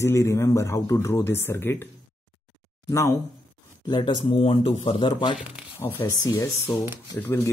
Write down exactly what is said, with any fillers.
easily remember how to draw this circuit. Now let us move on to further part of S C S. So it will give